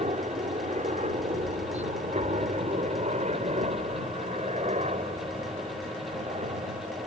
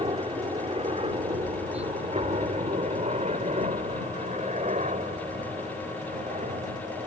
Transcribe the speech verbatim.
(no speech)